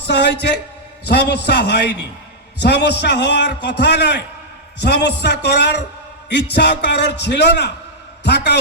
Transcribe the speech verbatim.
হয়েছে, সমস্যা হয়নি। সমস্যা হওয়ার কথা নয়, সমস্যা করার ইচ্ছাও কারোর ছিল না, থাকা